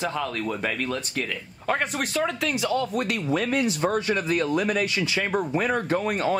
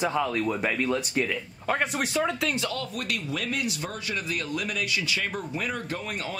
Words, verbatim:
to Hollywood, baby. Let's get it. Alright guys, so we started things off with the women's version of the Elimination Chamber. Winner going on